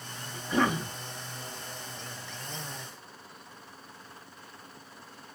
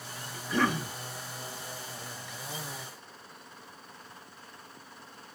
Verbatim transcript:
(no speech)